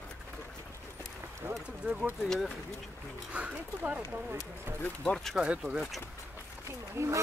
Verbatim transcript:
Relativ degorte yere xigich. Ne tu baro, baro. Bar chka heto, vercho.